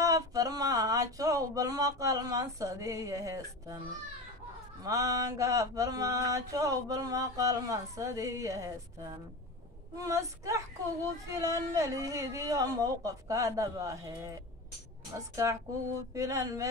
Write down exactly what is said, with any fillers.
farmaajo bal maqal mansadii heestan maanga farmaajo bal maqal mansadii heestan maskax kugu filan malihidi oo mowqafka dhabahe maskax kugu filan